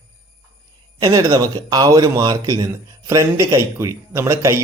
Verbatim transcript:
എന്നിട്ട് നമുക്ക് ആ ഒരു മാർക്കിൽ നിന്ന് ഫ്രണ്ട് കൈക്കുഴി നമ്മുടെ കൈ